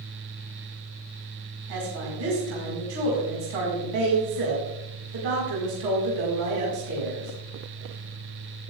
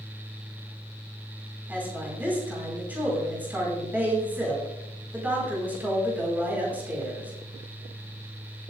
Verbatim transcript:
As by this time the children had started to bathe Zip, the doctor was told to go right upstairs.